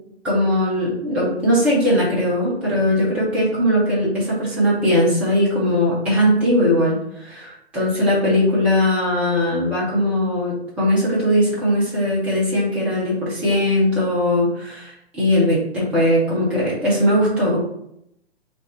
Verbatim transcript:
como, lo- no sé quién la creó, pero yo creo que es como lo que el- esa persona piensa y como es antiguo igual. Entonces la película va como con eso que tú dices, con ese que decían que era el diez por ciento y el, ve- después como que eso me gustó.